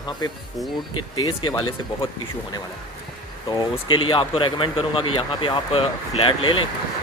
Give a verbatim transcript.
यहाँ पे फूड के टेस्ट के वाले से बहुत इशू होने वाला है, तो उसके लिए आपको रेकमेंड करूँगा कि यहाँ पे आप फ्लैट ले लें